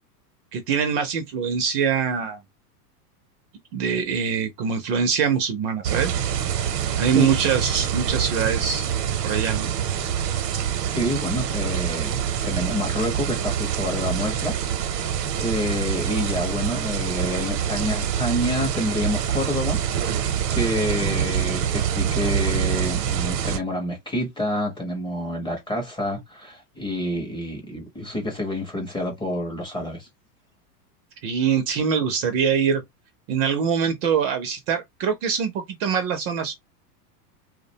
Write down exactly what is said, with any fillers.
que tienen más influencia de, eh, como influencia musulmana, ¿sabes? Hay Sí, muchas, muchas ciudades por allá, ¿no? sí, bueno, eh, tenemos Marruecos que está justo al lado nuestra. Eh, y ya bueno, eh, en España, España tendríamos Córdoba, que, que sí que mm, tenemos las mezquitas, tenemos el Alcázar y, y- y sí que se ve influenciado por los árabes. Sí, sí me gustaría ir en algún momento a visitar. Creo que es un poquito más la zona